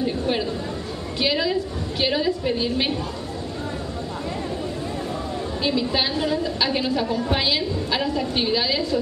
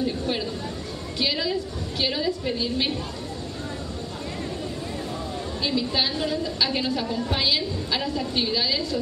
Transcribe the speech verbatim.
recuerdo. Quiero, des quiero despedirme invitándolos a que nos acompañen a las actividades sociales.